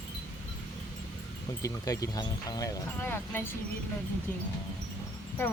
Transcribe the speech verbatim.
เพิ่งกินเคยกินครั้งครั้งแรกเหรอครั้งแรกในชีวิตเลยจริงๆ